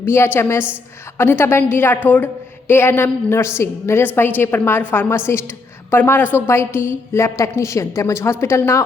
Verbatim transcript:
B H M S Anitaben D Rathod, A N M nursing, Nareshbhai જે Parmar pharmacist, Parmar અશોકભાઈ T lab technician તેમજ હોસ્પિટલના